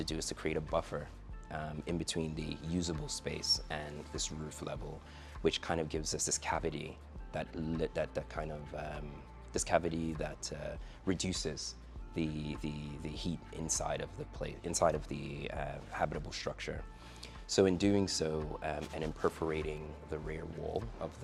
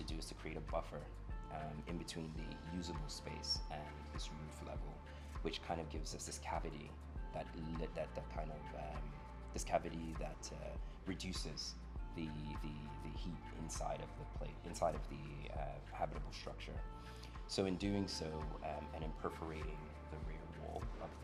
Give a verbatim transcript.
to do is to create a buffer um, in between the usable space and this roof level, which kind of gives us this cavity that that that kind of um, this cavity that uh, reduces the the the heat inside of the plate, inside of the uh, habitable structure. So in doing so, um, and in perforating the rear wall of